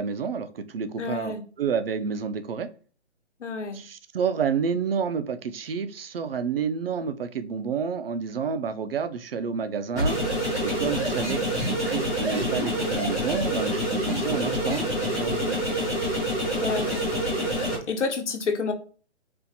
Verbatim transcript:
la maison, alors que tous les copains, Ouais. eux, avaient une maison décorée. Ouais. Sort un énorme paquet de chips, sort un énorme paquet de bonbons en disant: «Bah, regarde, je suis allé au magasin et comme je savais que tu souffrais, que tu n'allais pas aller vite à la maison, bah, j'ai dépensé en achetant pour te faire le cadeau». Ouais. Et toi, tu te situais comment?